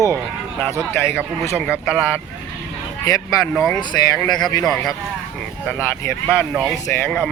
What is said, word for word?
โอ้น่าสนใจครับคุณผู้ชมครับตลาดเห็ดบ้านหนองแสงนะครับพี่น้องครับตลาดเห็ดบ้านหนองแสง